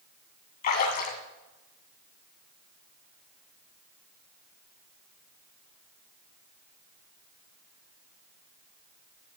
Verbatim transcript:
(no speech)